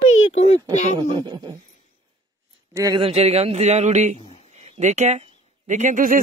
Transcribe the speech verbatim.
देख एकदम चली गया रुड़ी देखे देखे तुझे